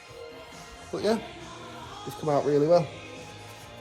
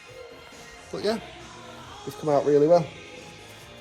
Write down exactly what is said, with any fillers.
But yeah, it's come out really well.